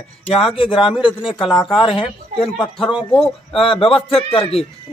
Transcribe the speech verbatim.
यहाँ के ग्रामीण इतने कलाकार हैं कि इन पत्थरों को व्यवस्थित करके